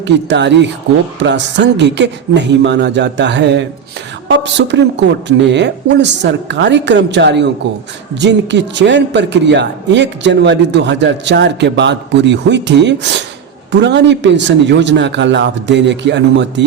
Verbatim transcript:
की तारीख को प्रासंगिक नहीं माना जाता है। अब सुप्रीम कोर्ट ने उन सरकारी कर्मचारियों को जिनकी चयन प्रक्रिया एक जनवरी दो हज़ार चार के बाद पूरी हुई थी, पुरानी पेंशन योजना का लाभ देने की अनुमति